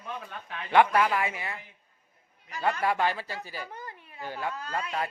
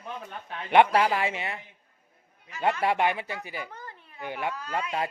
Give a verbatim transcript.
รับตาบายแหมรับตาบายมันจังสิเด้เออรับรับตา